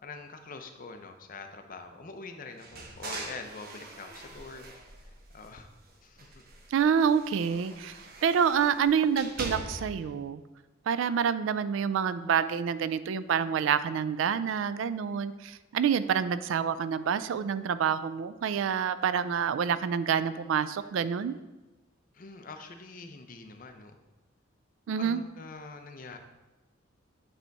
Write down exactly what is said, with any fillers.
Parang ka-close ko 'no, sa trabaho. Umuuwi na rin ako or ayan bumabalik na ako sa work, oo. Ah, okey. Pero, ah, ano yung nagtulak sa'yo para maramdaman mo yung mga bagay na ganito, yung parang wala ka ng gana, gano'n? Ano yun, parang nagsawa ka na ba sa unang trabaho mo kaya parang, ah, wala ka ng gana pumasok, gano'n? Hmm, actually hindi naman 'no. Ang, Mhm. ah, nangya